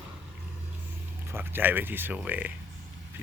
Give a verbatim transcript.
ฝากใจไว้ที่โซเว